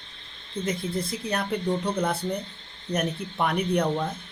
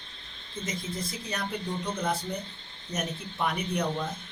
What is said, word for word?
कि देखिए जैसे कि यहाँ पे दो ठो ग्लास में यानी कि पानी दिया हुआ है